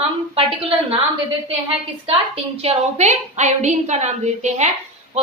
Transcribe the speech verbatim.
हम पर्टिकुलर नाम दे देते हैं किसका, टिंचर ऑफ आयोडीन का नाम दे देते हैं।